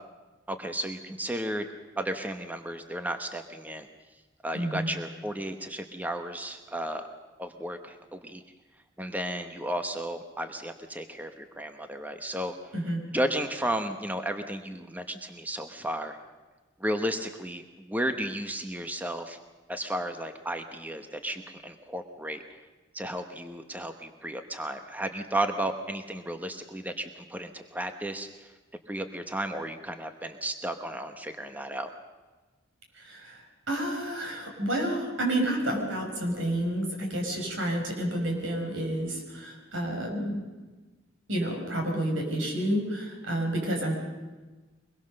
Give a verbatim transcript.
Okay, so you considered other family members, they're not stepping in. Uh, you got Mhm. your forty-eight to fifty hours uh, of work a week. And then you also obviously have to take care of your grandmother, right? So, Mhm. judging from, you know, everything you mentioned to me so far, realistically, where do you see yourself as far as like ideas that you can incorporate to help you to help you free up time? Have you thought about anything realistically that you can put into practice to free up your time, or you kind of have been stuck on on figuring that out? Uh, well, I mean, I've thought about some things. I guess just trying to implement them is, um, you know, probably the issue, um, because I'm